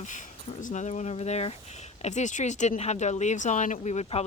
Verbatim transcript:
There was another one over there. If these trees didn't have their leaves on, we would probably